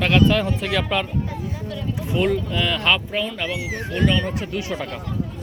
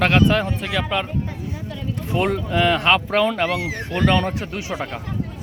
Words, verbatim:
টাকায় হচ্ছে কি আপনার ফুল হাফ রাউন্ড এবং ফুল রাউন্ড হচ্ছে দুইশো টাকা।